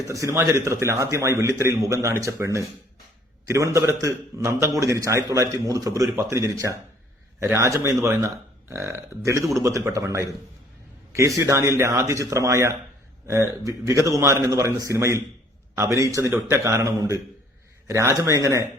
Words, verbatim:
Cinema ചരിത്രത്തിൽ ആദ്യമായി വെള്ളിത്തിരയിൽ മുഖം കാണിച്ച പെണ്ണ് തിരുവനന്തപുരത്ത് നന്തംകൂടി ജനിച്ച ആയിരത്തി തൊള്ളായിരത്തി മൂന്ന് ഫെബ്രുവരി പത്തിന് ജനിച്ച രാജമ്മ എന്ന് പറയുന്ന ദളിത് കുടുംബത്തിൽപ്പെട്ട പെണ്ണായിരുന്നു. കെ സി ഡാനിയലിന്റെ ആദ്യ ചിത്രമായ വിഗതകുമാരൻ എന്ന് പറയുന്ന സിനിമയിൽ അഭിനയിച്ചതിന്റെ ഒറ്റ കാരണം കൊണ്ട് രാജമ്മ എങ്ങനെ